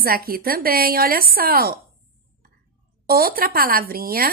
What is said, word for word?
Aqui também, olha só. Outra palavrinha